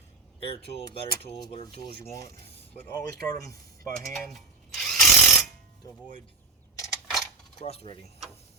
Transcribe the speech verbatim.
air tool, battery tools, whatever tools you want. But always start them by hand to avoid cross threading.